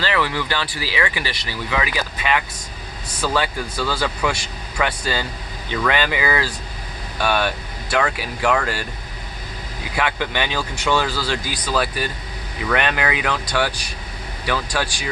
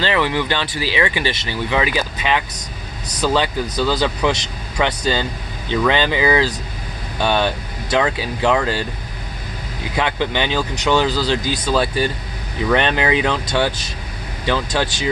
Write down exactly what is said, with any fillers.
There we move down to the air conditioning. We've already got the packs selected, so those are pushed, pressed in. Your ram air is uh, dark and guarded. Your cockpit manual controllers, those are deselected. Your ram air you don't touch. Don't touch your